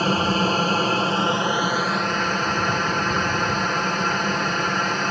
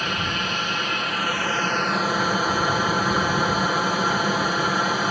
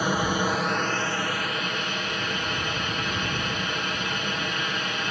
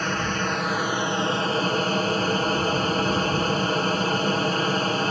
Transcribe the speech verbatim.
(no speech)